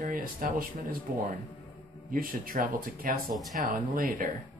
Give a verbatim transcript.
establishment is born. You should travel to Castle Town later.